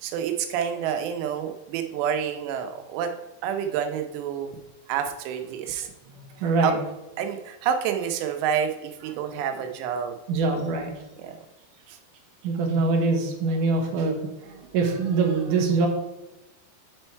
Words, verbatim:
So it's kind of, you know, bit worrying. Uh, what are we gonna do after this? Right. How I mean, how can we survive if we don't have a job? Job, right? Yeah. Because nowadays many of uh, if the this job